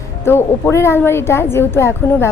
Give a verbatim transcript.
তো ওপরের আলমারিটা যেহেতু এখনও